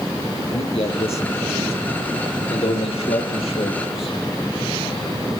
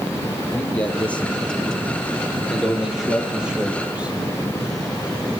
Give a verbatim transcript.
Yeah, listen. And then flatten shoulders.